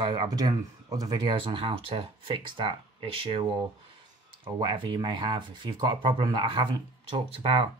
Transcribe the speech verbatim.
So I'll be doing other videos on how to fix that issue or or whatever you may have. If you've got a problem that I haven't talked about,